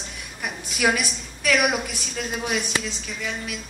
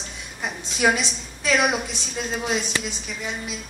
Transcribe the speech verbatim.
canciones, pero lo que sí les debo decir es que realmente